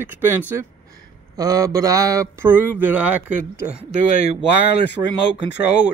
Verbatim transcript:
expensive, uh, but I proved that I could uh, do a wireless remote control